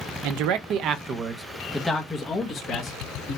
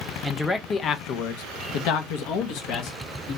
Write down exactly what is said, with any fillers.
and directly afterwards, the doctor's own distress